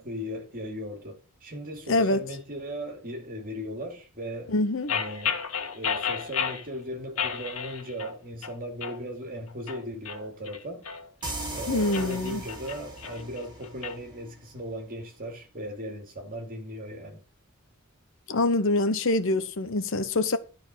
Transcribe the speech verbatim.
yay- yayıyordu. Şimdi sosyal Evet. medyaya y- e, veriyorlar ve Hı hı. hani e, sosyal medya üzerinde kullanılınca insanlar böyle biraz empoze ediliyor o tarafa. E, öyle Hmm. olunca da hani biraz popülerliğin eskisinde olan gençler veya diğer insanlar dinliyor yani. Anladım, yani şey diyorsun, insan sosyal